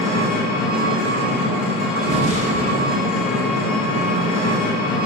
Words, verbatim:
(no speech)